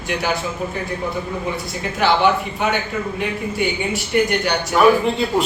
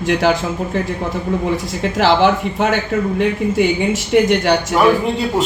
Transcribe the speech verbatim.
যে তার সম্পর্কে যে কথাগুলো বলেছে, সেক্ষেত্রে আবার ফিফার একটা রুলের কিন্তু এগেনস্টে যে যাচ্ছে,